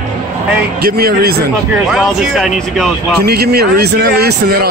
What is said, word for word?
Hey, give me a reason. Up here as well. This guy needs to go as well. Can you give me a reason at least, and then I'll